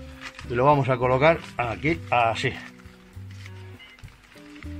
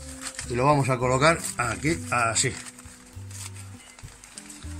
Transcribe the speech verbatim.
y lo vamos a colocar aquí así.